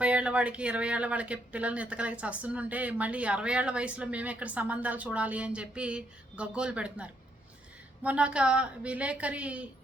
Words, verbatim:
ముప్పై ఏళ్ళ వాడికి ఇరవై ఏళ్ళ వాళ్ళకి పిల్లల్ని ఎత్తకలకి చస్తుంటే మళ్ళీ అరవై ఏళ్ళ వయసులో మేము ఎక్కడ సంబంధాలు చూడాలి అని చెప్పి గగ్గోలు పెడుతున్నారు. మొన్న ఒక విలేకరి